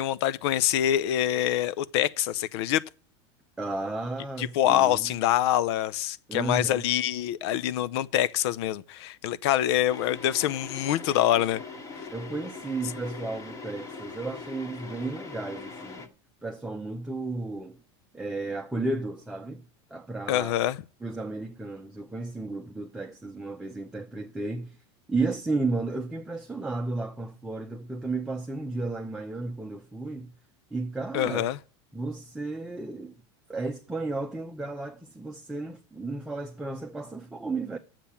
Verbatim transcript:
vontade de conhecer é, o Texas, você acredita? E, Ah, Tipo Austin, sim. Dallas, que é mais Uhum. ali, ali no, no Texas mesmo. Ele- Cara, é, é- deve ser muito da hora, né? Eu conheci o pessoal do Texas, eu achei eles bem legais, assim. Pessoal muito é, acolhedor, sabe? Para Aham. os americanos. Eu conheci um grupo do Texas uma vez, eu interpretei. E assim, mano, eu fiquei impressionado lá com a Flórida, porque eu também passei um dia lá em Miami quando eu fui. E, cara, Aham. você é espanhol, tem lugar lá que se você não, não falar espanhol, você passa fome, velho.